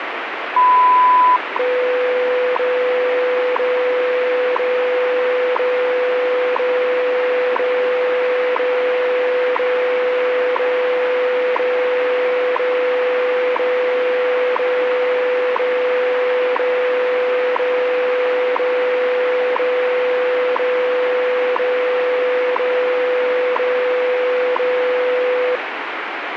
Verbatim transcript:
(no speech)